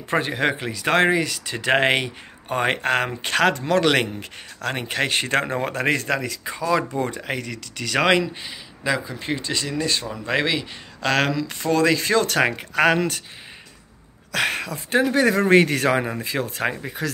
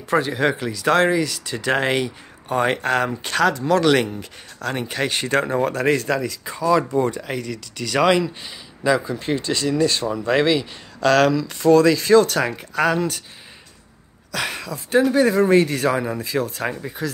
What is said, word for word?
Project Hercules Diaries. Today I am C A D modelling, and in case you don't know what that is, that is cardboard aided design. No computers in this one, baby. Um, for the fuel tank, and I've done a bit of a redesign on the fuel tank because